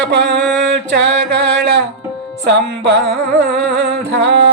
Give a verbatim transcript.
ಪಂಚಗಳ ಸಂಬಂಧ